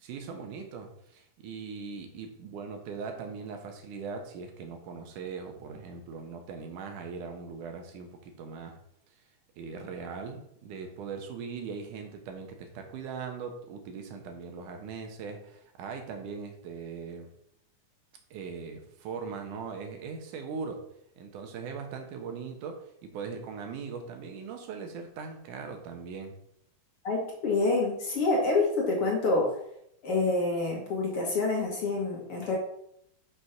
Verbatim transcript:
Sí, son bonitos. Y, y, bueno, te da también la facilidad si es que no conoces o por ejemplo no te animás a ir a un lugar así un poquito más eh, real de poder subir y hay gente también que te está cuidando, utilizan también los arneses, hay también este, eh, formas, ¿no? Es, es seguro, entonces es bastante bonito y puedes ir con amigos también y no suele ser tan caro también. Ay, qué bien. Sí, he he visto, te cuento, eh, publicaciones así en, en redes